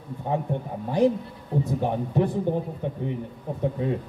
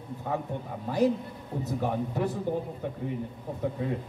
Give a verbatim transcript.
in Frankfurt am Main und sogar in Düsseldorf auf der Köh. Auf der Köh.